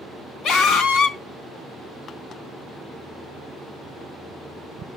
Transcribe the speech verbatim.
(no speech)